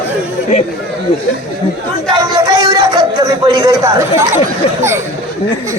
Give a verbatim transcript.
तुम काय एवढ्या खत कमी पडी गई